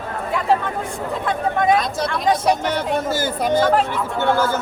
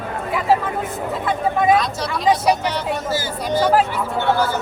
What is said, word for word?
যাতে মানুষ সুখে থাকতে পারে আমরা সেই চেষ্টাই করব। সবাই নিশ্চিত